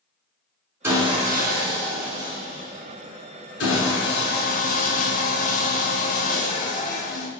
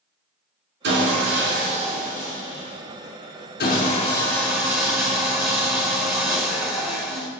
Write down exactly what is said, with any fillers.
(no speech)